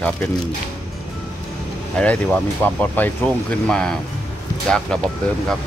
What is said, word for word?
ก็เป็นอะไรที่ว่ามีความปลอดภัยสูงขึ้นมาจากระบบเดิมครับ